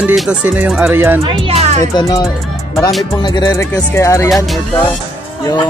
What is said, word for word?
Dito, sino yung Arian? Arian. Ito no, marami pong nagre-request kay Arian. Ito, yung